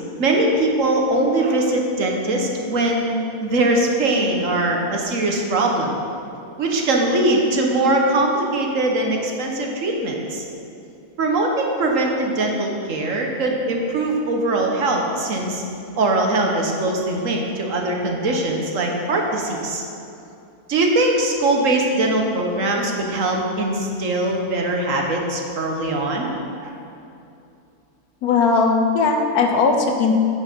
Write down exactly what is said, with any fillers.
Many people only visit dentists when there's pain or a serious problem, which can lead to more complicated and expensive treatments. Promoting preventive dental care could improve overall health since oral health is closely linked to other conditions like heart disease. Do you think school-based dental programs could help instill better habits early on? Well, yeah, I've also been